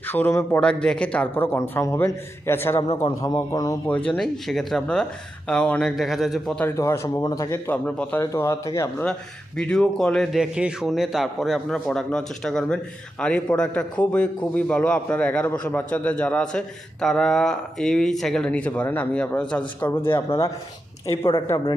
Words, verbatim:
শোরুমে প্রোডাক্ট দেখে তারপরে কনফার্ম হবেন, এছাড়া আপনার কনফার্ম হওয়ার কোনো প্রয়োজন নেই। সেক্ষেত্রে আপনারা অনেক দেখা যায় যে প্রতারিত হওয়ার সম্ভাবনা থাকে। তো আপনার প্রতারিত হওয়ার থেকে আপনারা ভিডিও কলে দেখে শুনে তারপরে আপনারা প্রোডাক্ট নেওয়ার চেষ্টা করবেন। আর এই প্রোডাক্টটা খুবই খুবই ভালো, আপনারা এগারো বছর বাচ্চাদের যারা আছে তারা এই সাইকেলটা নিতে পারেন। আমি আপনারা সাজেস্ট করবো যে আপনারা এই প্রোডাক্টটা আপনারা